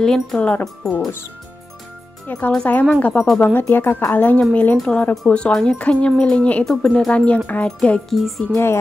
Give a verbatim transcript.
nyemilin telur rebus. Ya kalau saya mah nggak apa-apa banget ya kakak Alia nyemilin telur rebus, soalnya kan nyemilinnya itu beneran yang ada gizinya ya.